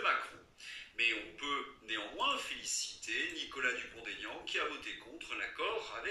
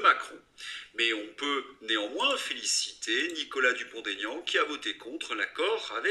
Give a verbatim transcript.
Macron. Mais on peut néanmoins féliciter Nicolas Dupont-Aignan qui a voté contre l'accord avec